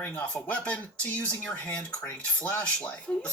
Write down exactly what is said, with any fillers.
off a weapon to using your hand-cranked flashlight.